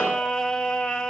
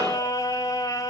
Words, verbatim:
(no speech)